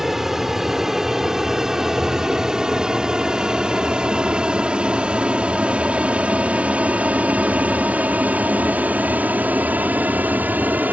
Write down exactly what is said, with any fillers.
(no speech)